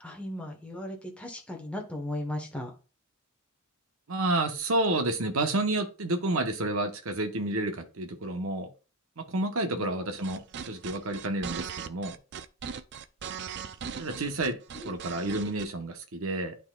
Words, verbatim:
あ、今言われて確かになと思いました。まあ、そうですね、場所によってどこまでそれは近づいて見れるかっていうところも、ま、細かいところは私も正直分かりかねるんですけどもただ小さい頃からイルミネーションが好きで